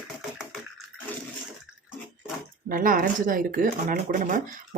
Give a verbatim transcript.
நல்லா அரைஞ்சு தான் இருக்குது. ஆனாலும் கூட நம்ம